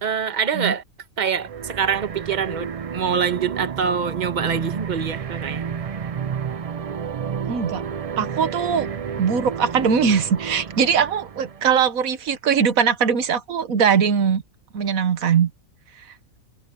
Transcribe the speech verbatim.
Eh, ada nggak kayak sekarang kepikiran lu mau lanjut atau nyoba lagi kuliah kakaknya? Enggak. Aku tuh buruk akademis. Jadi aku kalau aku review kehidupan akademis aku nggak ada yang menyenangkan.